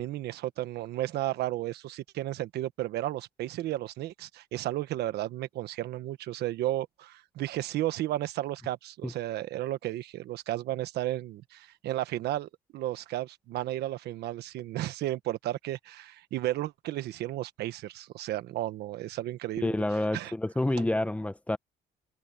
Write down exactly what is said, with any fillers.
en Minnesota no, no es nada raro, eso sí tiene sentido, pero ver a los Pacers y a los Knicks es algo que la verdad me concierne mucho. O sea, yo dije sí o sí van a estar los Caps, o sea, era lo que dije, los Caps van a estar en, en la final, los Caps van a ir a la final sin, sin importar qué, y ver lo que les hicieron los Pacers, o sea, no, no, es algo Sí, increíble. la verdad, sí, los humillaron bastante.